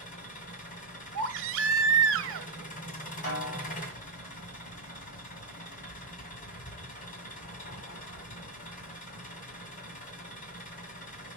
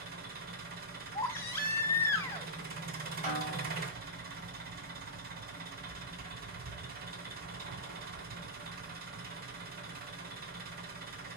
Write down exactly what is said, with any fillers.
(no speech)